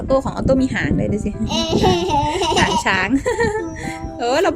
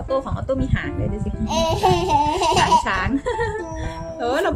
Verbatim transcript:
โต้ของออโต้มีหางเลยดูสิหางช้างเออเรา